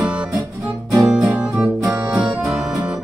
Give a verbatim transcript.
(no speech)